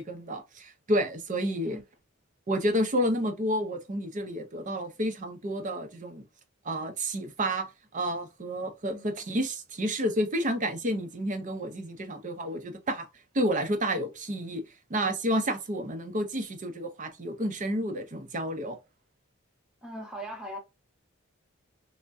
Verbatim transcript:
根的。对，所以我觉得说了那么多，我从你这里也得到了非常多的这种呃启发呃和和和提提示，所以非常感谢你今天跟我进行这场对话，我觉得大对我来说大有裨益。那希望下次我们能够继续就这个话题有更深入的这种交流。嗯，好呀，好呀。